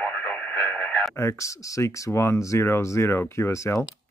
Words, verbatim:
X six one zero zero Q S L.